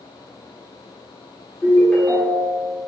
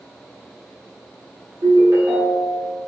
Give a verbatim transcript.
(no speech)